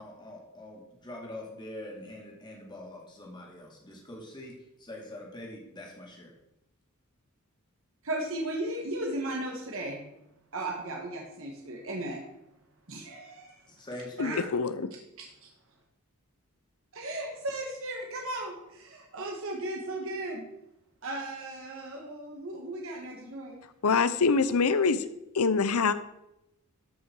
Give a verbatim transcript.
I'll, I'll drop it off there and hand, it, hand the ball off to somebody else. This Coach C, second side of Petty, that's my share. Coach C, well, you, you was in my notes today. Oh, I forgot. We got the same spirit. Amen. Same spirit. Same spirit. Come on. Oh, so good, so good. Uh, who, who we got next, Joy? Well, I see Miss Mary's in the house.